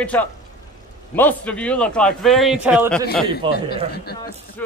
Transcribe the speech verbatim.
Most of you look like very intelligent people here.